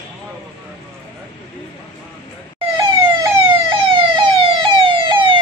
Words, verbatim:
(no speech)